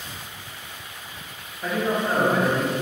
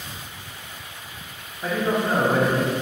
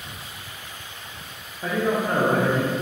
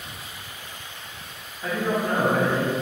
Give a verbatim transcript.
I do not know whether